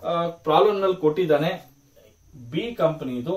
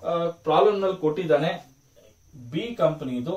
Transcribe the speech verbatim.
problem ನಲ್ಲಿ ಕೊಟ್ಟಿದ್ದಾನೆ B ಕಂಪನಿದು